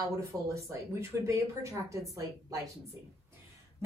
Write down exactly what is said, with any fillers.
would have fallen asleep, which would be a protracted sleep latency.